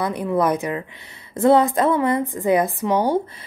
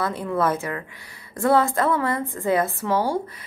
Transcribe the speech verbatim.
one in lighter. The last elements, they are small,